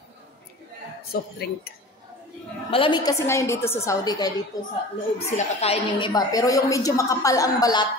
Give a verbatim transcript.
Soft drink. Malamig kasi ngayon dito sa Saudi, kaya dito sa loob sila kakain yung iba. Pero yung medyo makapal ang balat,